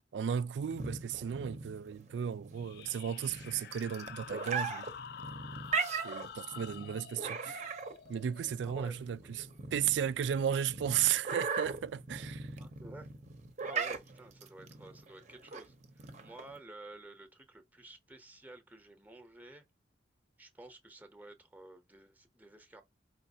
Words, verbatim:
en un coup, parce que sinon, il peut, il peut en gros, euh, ces ventouses peuvent se coller dans, dans ta gorge et, et te retrouver dans une mauvaise posture. Mais du coup, c'était vraiment la chose la plus spéciale que j'ai mangée, je pense. Ouais. Ah ouais, putain, ça doit être, ça doit être quelque chose. Moi, le, le, le truc le plus spécial que j'ai mangé, je pense que ça doit être euh, des, des F K.